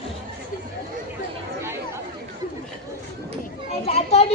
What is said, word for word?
I thought